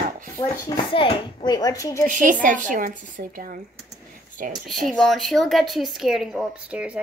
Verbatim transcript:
What'd she say? Wait, what'd she just she say? She said she wants to sleep downstairs. She won't. She'll get too scared and go upstairs.